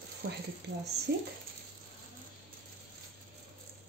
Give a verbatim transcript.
في واحد البلاستيك.